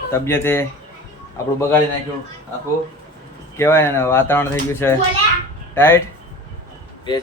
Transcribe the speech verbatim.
તબિયતે આપણું બગાડી નાખ્યું આખું કહેવાય ને વાતાવરણ થઈ ગયું છે ટાઈટ.